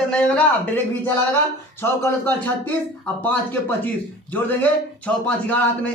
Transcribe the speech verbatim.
नहीं होगा, अब डायरेक्ट भी चला जाएगा। छः का स्क्वायर छत्तीस, अब पाँच के पच्चीस जोड़ देंगे, छः पाँच ग्यारह हाथ में